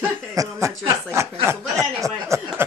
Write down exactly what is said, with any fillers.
Well, I'm not dressed like a principal, but anyway.